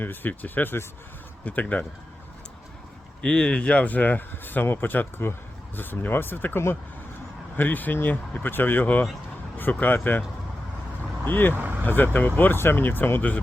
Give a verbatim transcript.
висів чи ще щось і так далі. І я вже з самого початку засумнівався в такому рішенні і почав його шукати. І газета «Виборча» мені в цьому дуже